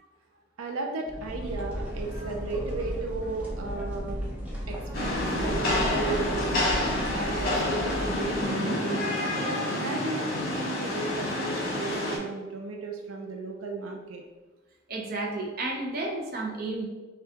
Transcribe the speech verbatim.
I love that idea. It's a great way to uh, experience the culture and also to create memories. I have been meaning to get a fresh vegetable and tomatoes from the local market. Exactly. And there is some evening